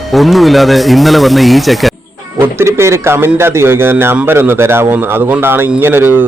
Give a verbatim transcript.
ഒന്നുമില്ലാതെ ഇന്നലെ വന്ന ഈ ചെക്കൻ. ഒത്തിരി പേര് കമന്റ് അത് ചോദിക്കുന്നത് നമ്പർ ഒന്ന് തരാമോന്ന്. അതുകൊണ്ടാണ് ഇങ്ങനൊരു